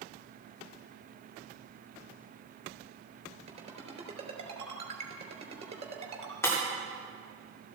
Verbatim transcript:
(no speech)